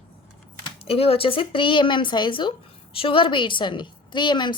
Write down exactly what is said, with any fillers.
ఇవి వచ్చేసి three MM size sugar beads అండి. Three MM